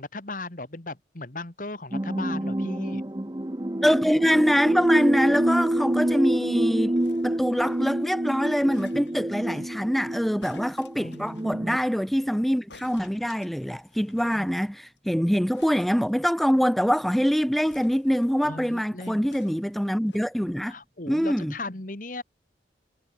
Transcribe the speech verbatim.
รัฐบาลเหรอเป็นแบบเหมือนบังเกอร์ของรัฐบาลเหรอพี่เออประมาณนั้นประมาณนั้นแล้วก็เขาก็จะมีประตูล็อกเลิกเรียบร้อยเลยมันเหมือนเป็นตึกหลายๆชั้นน่ะเออแบบว่าเขาปิดบล็อกหมดได้โดยที่ซัมมี่มันเข้ามาไม่ได้เลยแหละคิดว่านะเห็นเห็นเขาพูดอย่างนั้นบอกไม่ต้องกังวลแต่ว่าขอให้รีบเร่งกันนิดนึงเพราะว่าปริมาณคนที่จะหนีไปตรงนั้นมันเยอะอยู่นะโอ้อืมเราจะทันไหมเนี่ย